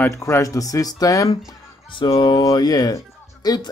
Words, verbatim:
might crash the system. So yeah, it